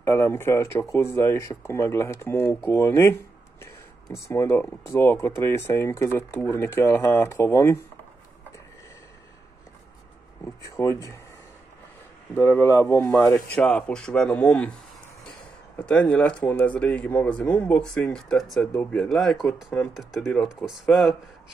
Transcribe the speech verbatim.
elem kell csak hozzá, és akkor meg lehet mókolni. Ezt majd az alkatrészeim között túrni kell, hát ha van. Úgyhogy, de legalább van már egy csápos Venomom. Hát ennyi lett volna ez a régi magazin unboxing. Tetszett, dobj egy lájkot, ha nem tetted, iratkozz fel.